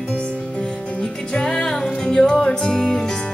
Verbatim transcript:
And you could drown in your tears.